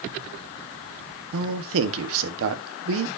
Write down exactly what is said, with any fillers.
"No, thank you," said Dot. "We